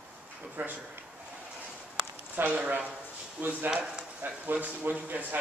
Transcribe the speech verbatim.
No pressure. Tyler, uh, was that, what's, what you guys had?